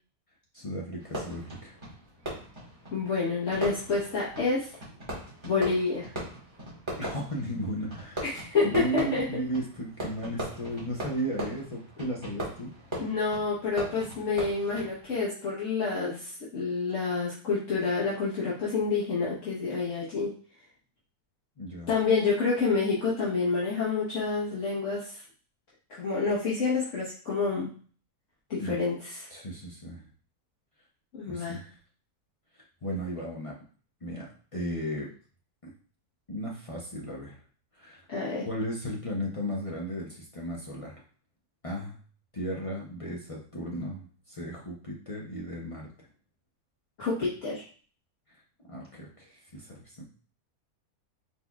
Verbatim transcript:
Sudáfrica, Sudáfrica. Bueno, la respuesta es Bolivia. No, ninguna. No, listo, qué mal estoy. No sabía eso. ¿Qué la sabías tú? No, pero pues me imagino que es por las, las cultura, la cultura pues indígena que hay allí. Yo. También yo creo que México también maneja muchas lenguas como no oficiales, pero así como diferentes. Sí, sí, sí. Pues Va. sí. Bueno, ahí va una mía. Eh, una fácil, a ver. A ver. ¿Cuál es el planeta más grande del sistema solar? A, Tierra, B, Saturno, C, Júpiter y D, Marte. Júpiter. Ah, ok, ok. Sí sabes. ¿eh?